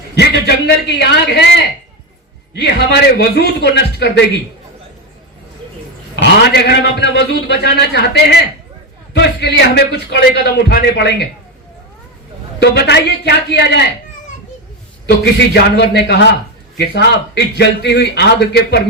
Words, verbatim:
ये जो जंगल की आग है ये हमारे वजूद को नष्ट कर देगी। आज अगर हम अपना वजूद बचाना चाहते हैं तो इसके लिए हमें कुछ कड़े कदम उठाने पड़ेंगे। तो बताइए क्या किया जाए। तो किसी जानवर ने कहा कि साहब इस जलती हुई आग के पर